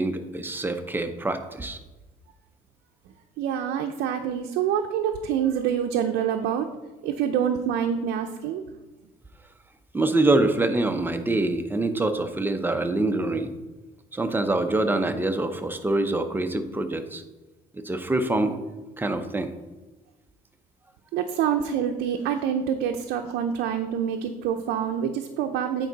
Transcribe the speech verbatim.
A self-care practice. Yeah, exactly. So, what kind of things do you journal about, if you don't mind me asking? Mostly just reflecting on my day, any thoughts or feelings that are lingering. Sometimes I'll jot down ideas or for stories or creative projects. It's a free form kind of thing. That sounds healthy. I tend to get stuck on trying to make it profound, which is probably